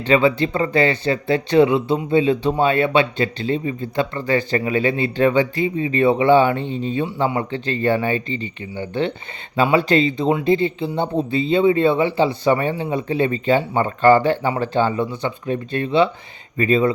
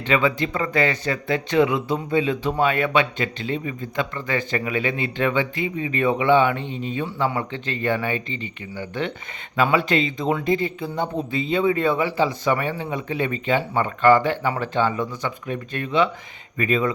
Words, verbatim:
നിരവധി പ്രദേശത്തെ ചെറുതും വലുതുമായ ബഡ്ജറ്റിൽ വിവിധ പ്രദേശങ്ങളിലെ നിരവധി വീഡിയോകളാണ് ഇനിയും നമ്മൾക്ക് ചെയ്യാനായിട്ടിരിക്കുന്നത്. നമ്മൾ ചെയ്തുകൊണ്ടിരിക്കുന്ന പുതിയ വീഡിയോകൾ തത്സമയം നിങ്ങൾക്ക് ലഭിക്കാൻ മറക്കാതെ നമ്മുടെ ചാനലൊന്ന് സബ്സ്ക്രൈബ് ചെയ്യുക. വീഡിയോകൾ